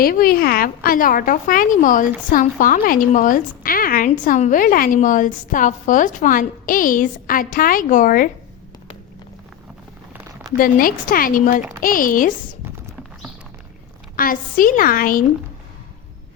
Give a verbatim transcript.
We have a lot of animals, some farm animals and some wild animals. The first one is a tiger. The next animal is a sea lion.